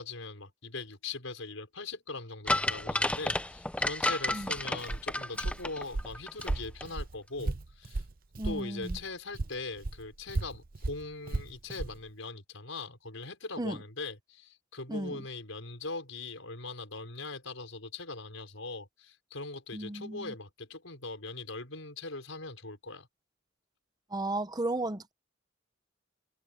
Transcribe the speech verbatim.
따지면 막 이백육십에서 이백팔십 그램 정도 된다고 하는데 그런 채를 쓰면 조금 더 초보가 휘두르기에 편할 거고 또 음. 이제 채 살 때 그 채가 공이 채에 맞는 면 있잖아. 거기를 헤드라고 음. 하는데 그 음. 부분의 면적이 얼마나 넓냐에 따라서도 채가 나뉘어서 그런 것도 이제 초보에 음. 맞게 조금 더 면이 넓은 채를 사면 좋을 거야. 아, 그런 건